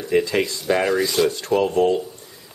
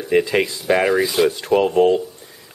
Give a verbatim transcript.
It takes batteries, so it's twelve volt.